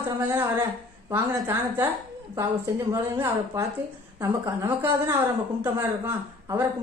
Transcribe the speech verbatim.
சமாதானம் அவரை வாங்கின தானத்தை இப்போ அவர் செஞ்ச முறைன்னு அவரை பார்த்து நமக்கு நமக்காக தானே அவரை நம்ம கும்பிட்ட மாதிரி இருக்கோம். அவரை